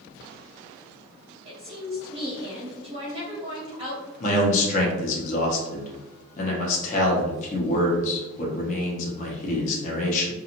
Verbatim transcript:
It seems to me, Anne, that you are never going to out... My own strength is exhausted, and I must tell in a few words what remains of my hideous narration.